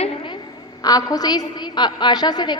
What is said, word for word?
आंखों से इस आशा से देखा